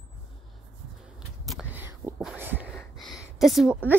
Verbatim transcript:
This is this